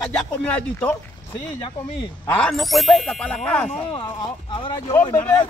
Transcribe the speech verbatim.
¿Ya comió algo? Sí, ya comí. Ah, no, pues venga para la no, casa. No, no, ahora yo. Oh, voy, bebé,